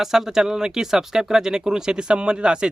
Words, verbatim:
असाल तर चॅनलला नक्की सबस्क्राइब करा जेणेकरून शेती संबंधित असेच